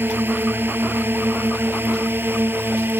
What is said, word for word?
(no speech)